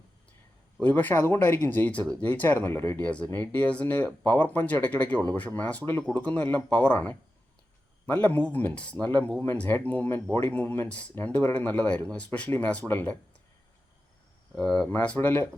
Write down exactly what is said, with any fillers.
ഒരു പക്ഷേ അതുകൊണ്ടായിരിക്കും ജയിച്ചത്. ജയിച്ചായിരുന്നല്ലോ night Diaz. Night ഡിയാസിന് power punch ഇടയ്ക്കിടയ്ക്കേ ഉള്ളൂ, പക്ഷേ മാസ്വിഡിൽ കൊടുക്കുന്നതെല്ലാം പവറാണ്. നല്ല മൂവ്മെൻറ്റ്സ് നല്ല movements head movement, body movements രണ്ടുപേരുടെയും നല്ലതായിരുന്നു. എസ്പെഷ്യലി മാസ്വിഡലിൻ്റെ മാസ്വിഡൽ